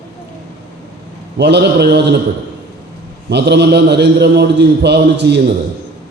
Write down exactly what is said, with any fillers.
വളരെ പ്രയോജനപ്പെടും. മാത്രമല്ല നരേന്ദ്രമോദിജി വിഭാവന ചെയ്യുന്നത്